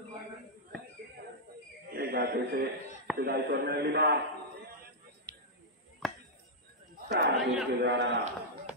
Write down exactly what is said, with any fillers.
Gatese sudah corner lima. Tadi sudah